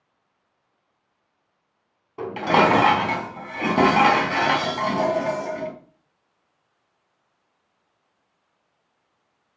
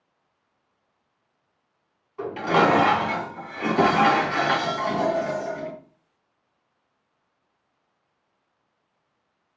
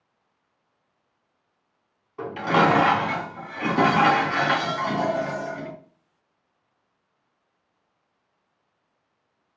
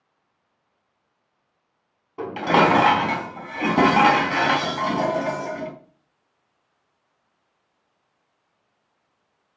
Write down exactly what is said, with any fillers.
(no speech)